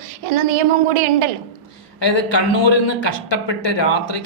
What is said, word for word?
എന്ന നിയമം കൂടി ഉണ്ടല്ലോ. അതായത് കണ്ണൂരിൽ നിന്ന് കഷ്ടപ്പെട്ട് രാത്രി